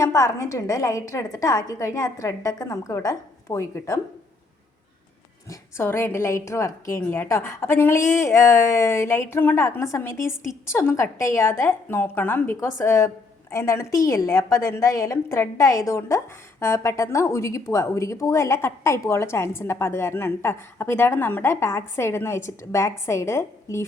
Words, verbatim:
ഞാൻ പറഞ്ഞിട്ടുണ്ട് ലൈറ്റർ എടുത്തിട്ട് ആക്കി കഴിഞ്ഞാൽ ആ ത്രെഡൊക്കെ നമുക്കിവിടെ പോയി കിട്ടും. സോറി എൻ്റെ ലൈറ്റർ വർക്ക് ചെയ്യണില്ല കേട്ടോ. അപ്പോൾ നിങ്ങൾ ഈ ലൈറ്ററും കൊണ്ട് ആക്കുന്ന സമയത്ത് ഈ സ്റ്റിച്ചൊന്നും കട്ട് ചെയ്യാതെ നോക്കണം. ബിക്കോസ് എന്താണ് തീയല്ലേ, അപ്പോൾ അതെന്തായാലും ത്രെഡ് ആയതുകൊണ്ട് പെട്ടെന്ന് ഉരുകി പോവുക ഉരുകി പോവുകയല്ല കട്ടായി പോകാനുള്ള ചാൻസ് ഉണ്ട്. അപ്പോൾ അത് കാരണമാണ് കേട്ടോ. അപ്പോൾ ഇതാണ് നമ്മുടെ ബാക്ക് സൈഡ് എന്ന് വെച്ചിട്ട് ബാക്ക് സൈഡ് ലീഫ്